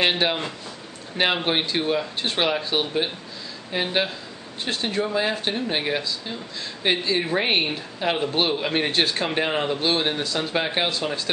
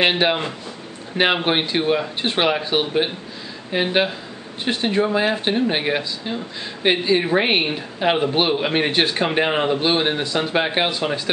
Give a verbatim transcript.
And um, now I'm going to uh, just relax a little bit and uh, just enjoy my afternoon, I guess. You know, it, it rained out of the blue. I mean, it just come down out of the blue, and then the sun's back out, so when I stepped